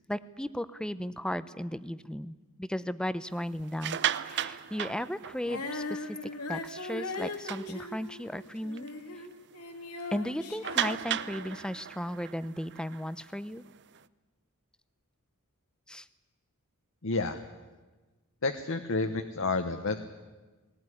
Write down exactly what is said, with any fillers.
like people craving carbs in the evening because the body's winding down. Do you ever crave And specific let's textures like forget something crunchy or creamy? in your And do you think nighttime cravings are stronger than daytime ones for you? Yeah, texture cravings are the best.